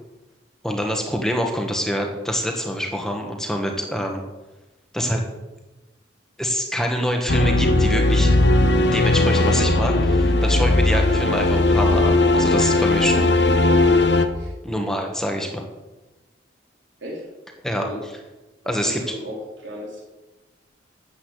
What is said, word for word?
Und dann das Problem aufkommt, das wir das letzte Mal besprochen haben, und zwar mit, ähm, dass halt es keine neuen Filme gibt, die wirklich dem entsprechen, was ich mag, dann schaue ich mir die alten Filme einfach ein paar Mal an. Also das ist bei mir schon normal, sage ich mal. Echt? Ja. Also es gibt, Auch gar nicht.